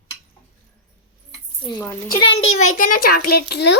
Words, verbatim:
చూడండి ఇవైతే నా చాక్లెట్లు.